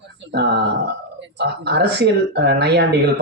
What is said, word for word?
அரசியல் நையாண்டிகள்